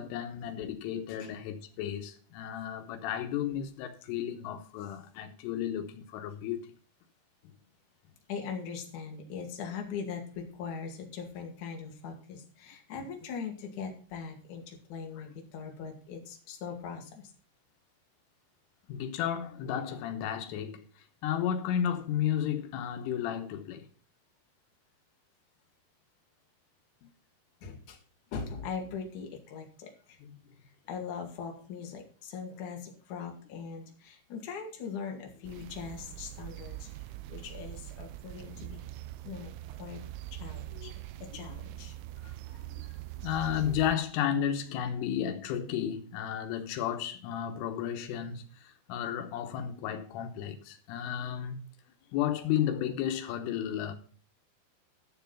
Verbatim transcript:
than a dedicated headspace. Uh, but I do miss that feeling of uh, actually looking for a beauty. I understand. It's a hobby that requires a different kind of focus. I've been trying to get back into playing my guitar, but it's slow process. Guitar, that's fantastic. Uh, what kind of music uh, do you like to play? I'm pretty eclectic. I love folk music, some classic rock, and I'm trying to learn a few jazz standards, which is a proving to be, you know, quite challenge. A challenge. Uh, jazz standards can be uh, tricky. Uh, the chords uh, progressions are often quite complex. Um, what's been the biggest hurdle? Uh,